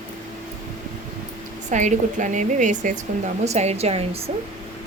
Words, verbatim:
Side కుట్లు అనేవి వేసేసుకుందాము, సైడ్ జాయింట్స్.